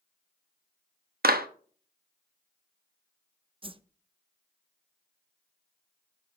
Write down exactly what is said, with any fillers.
(no speech)